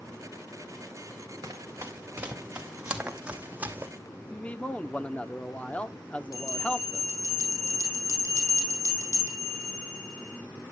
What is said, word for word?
We bemoaned one another a while, as the Lord helped us.